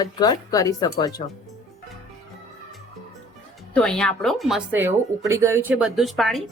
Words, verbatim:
Cut કરી શકો છો. તો અહીંયા આપણો મસ્ત એવું ઉકળી ગયું છે બધું જ પાણી.